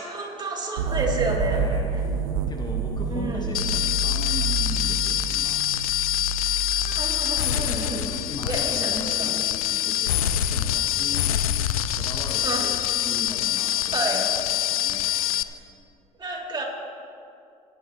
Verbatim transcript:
本当そうですよね。けど僕本田選手が使わないんですよ、今。いや、いいじゃないですか。写真にこだわるっていいんだろうなって。はい。